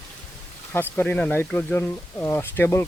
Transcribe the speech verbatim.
ખાસ કરીને nitrogen stable